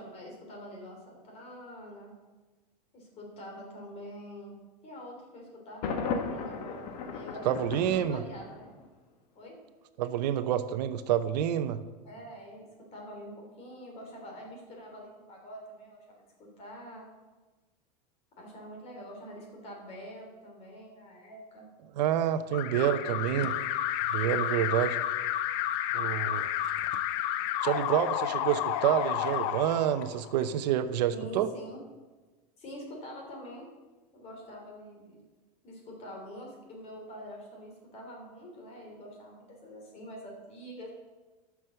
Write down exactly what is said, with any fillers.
também, escutava Nilva Santana, escutava também... E a outra que eu escutava... Gustavo Lima. Oi? Gustavo Lima, eu gosto também, Gustavo Lima. É, eu escutava ali um pouquinho, gostava... Aí misturava ali com pagode também, eu gostava de escutar. Achava muito legal, eu gostava de escutar Belo também, na época. Ah, tem Belo também. Belo, verdade. O... Charlie Brown, você chegou a escutar? Legião Urbana, essas coisas assim, você já, já Sim, escutou? sim. Sim, escutava também. Eu gostava de, de- de escutar algumas, que o meu padrasto também escutava muito, né? Ele gostava muito dessas assim, mais antigas.